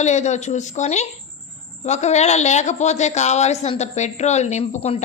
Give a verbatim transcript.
లేదో చూసుకొని ఒకవేళ లేకపోతే కావాల్సినంత పెట్రోల్ నింపుకుంటాను.